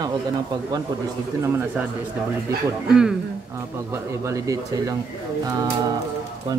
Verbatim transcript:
O kanang pagkuan po dito naman sa D S W D po. Mm. Uh, pag-validate sa ilang uh, kuan